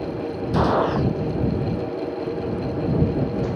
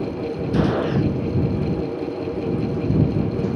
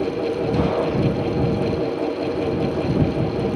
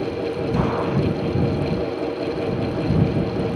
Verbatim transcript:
(no speech)